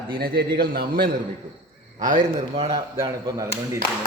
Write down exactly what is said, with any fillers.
ദിനചര്യകൾ നമ്മെ നിർമ്മിക്കും. ആ ഒരു നിർമ്മാണം ഇതാണ് ഇപ്പോൾ നടന്നുകൊണ്ടിരിക്കുന്നത്.